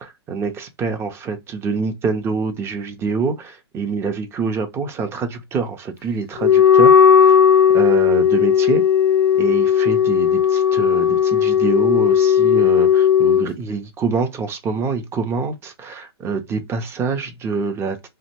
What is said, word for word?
un expert, en fait, de Nintendo, des jeux vidéo et mais il a vécu au Japon. C'est un traducteur, en fait. Lui, il est traducteur, heu, de métier et il fait des des petites, heu, des petites vidéos aussi, heu, où il il commente en ce moment, il commente, heu, des passages de la t